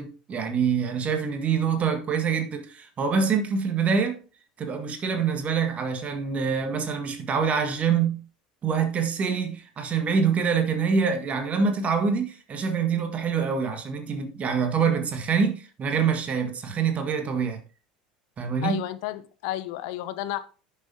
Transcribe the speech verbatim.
يعني أنا شايف إن دي نقطة كويسة جدًا، هو بس يمكن في البداية تبقى مشكلة بالنسبة لِك علشان مثلًا مش متعودة على الgym وهتكسّلي عشان بعيد وكده، لكن هي يعني لمّا تتعودي أنا شايف إن دي نقطة حلوة أوي، عشان أنتِ بت يعني يعتبر بتسخّني من غير مشاية، بتسخّني طبيعي، طبيعي، فاهماني؟ أيوه أنت أيوه، أيوه هو ده أنا